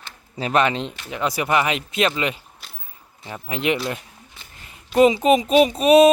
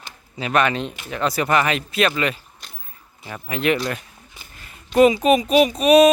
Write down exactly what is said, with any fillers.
ในบ้านนี้อยากเอาเสื้อผ้าให้เพียบเลยนะครับให้เยอะเลยกุ้งกุ้งกุ้งกุ้ง